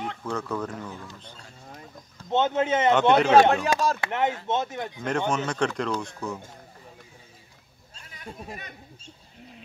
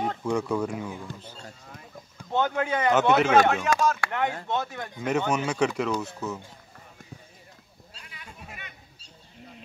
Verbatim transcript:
पूरा कवर नहीं होगा मुझसे। बहुत बढ़िया यार, आप इधर बैठ जाओ, बहुत ही मेरे फोन में करते रहो उसको।